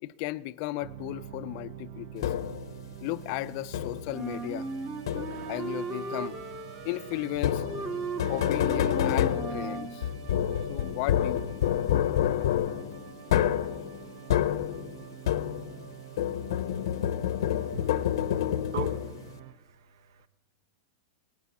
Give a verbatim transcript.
it can become a tool for multiplication. Look at the social media algorithm influence opinion and trends. So what do you think?